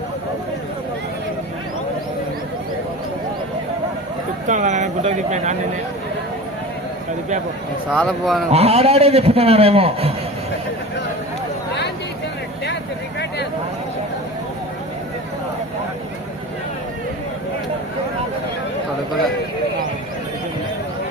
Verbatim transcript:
చాలా బాగుంది. ఆడాడే తిప్పుతున్నారేమో.